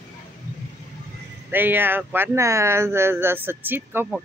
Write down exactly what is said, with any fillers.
Đây quán The, The Street có một